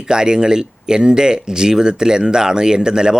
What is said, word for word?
കാര്യങ്ങളിൽ എൻ്റെ ജീവിതത്തിൽ എന്താണ്, എൻ്റെ നിലപാട്